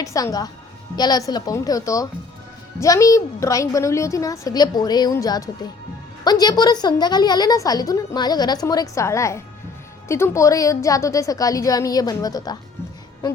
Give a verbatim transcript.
सांगा. याला असं लपवून ठेवतो. जेव्हा मी ड्रॉइंग बनवली होती ना, सगळे पोरे येऊन जात होते. पण जे पोरं संध्याकाळी आले ना सालीतून, माझ्या घरासमोर एक शाळा आहे, तिथून पोरं येत जात होते सकाळी जेव्हा मी हे बनवत होता.